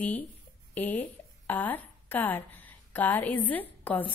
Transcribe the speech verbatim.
C A R car. Car is consonant.